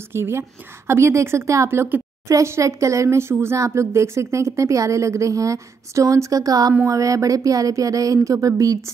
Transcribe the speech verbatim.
की हुई है। अब ये देख सकते हैं आप लोग फ्रेश रेड कलर में शूज़ हैं, आप लोग देख सकते हैं कितने प्यारे लग रहे हैं। स्टोन्स का काम हुआ हुआ है, बड़े प्यारे प्यारे इनके ऊपर बीड्स